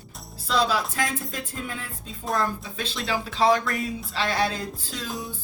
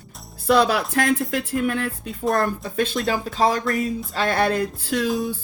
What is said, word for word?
So about ten to fifteen minutes before I'm officially done with the collard greens, I added two